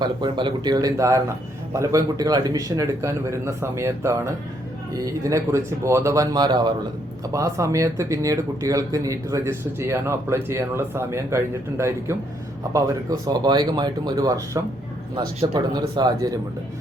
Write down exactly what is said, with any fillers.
പലപ്പോഴും പല കുട്ടികളുടെയും ധാരണ, പലപ്പോഴും കുട്ടികൾ അഡ്മിഷൻ എടുക്കാൻ വരുന്ന സമയത്താണ് ഈ ഇതിനെക്കുറിച്ച് ബോധവാന്മാരാവാറുള്ളത്. അപ്പോൾ ആ സമയത്ത് പിന്നീട് കുട്ടികൾക്ക് നീറ്റ് രജിസ്റ്റർ ചെയ്യാനോ അപ്ലൈ ചെയ്യാനുള്ള സമയം കഴിഞ്ഞിട്ടുണ്ടായിരിക്കും. അപ്പോൾ അവർക്ക് സ്വാഭാവികമായിട്ടും ഒരു വർഷം നഷ്ടപ്പെടുന്ന ഒരു സാഹചര്യമുണ്ട്.